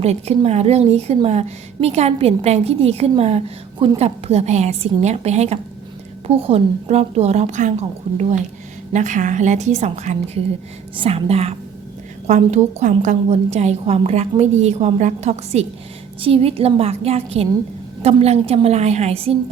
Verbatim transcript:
สำเร็จขึ้นมาเรื่องนี้ขึ้นมามีการเปลี่ยนแปลงที่ดีขึ้นมาคุณกับเผื่อแผ่สิ่งนี้ไปให้กับผู้คนรอบตัวรอบข้างของคุณด้วยนะคะและที่สำคัญคือสามดาบความทุกข์ความกังวลใจความรักไม่ดีความรักท็อกซิกชีวิตลำบากยากเข็ญกำลังจะมาลายหายสิ้น